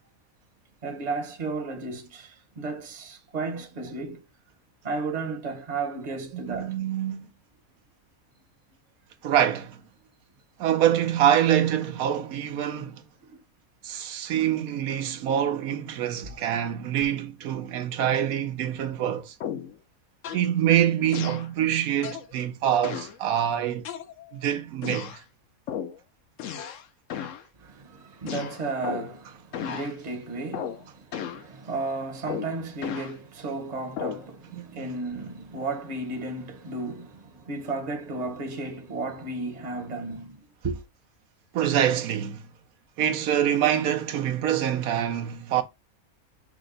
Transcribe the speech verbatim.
A glaciologist. That's quite specific. I wouldn't have guessed that. Right. Uh, but it highlighted how even seemingly small interest can lead to entirely different worlds. It made me appreciate the paths I did make. That's a great takeaway. Uh, sometimes we get so caught up in what we didn't do, we forget to appreciate what we have done. Precisely. It's a reminder to be present and